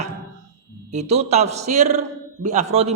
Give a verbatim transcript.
itu tafsir bi afrodi